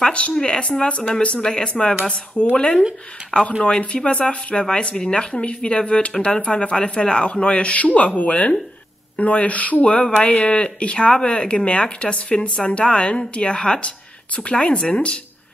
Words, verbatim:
quatschen, wir essen was und dann müssen wir gleich erstmal was holen. Auch neuen Fiebersaft, wer weiß, wie die Nacht nämlich wieder wird. Und dann fahren wir auf alle Fälle auch neue Schuhe holen. Neue Schuhe, weil ich habe gemerkt, dass Finns Sandalen, die er hat, zu klein sind.